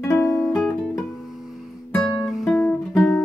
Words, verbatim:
(no speech)